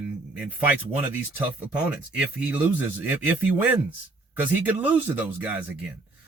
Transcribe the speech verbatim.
and, and fights one of these tough opponents. If he loses, if, if he wins, because he could lose to those guys again.